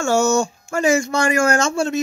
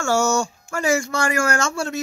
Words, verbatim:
Hello, my name is Mario and I'm going to be